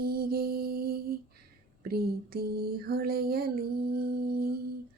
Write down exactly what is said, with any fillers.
ಹೀಗೆ ಪ್ರೀತಿ ಹೊಳೆಯಲಿ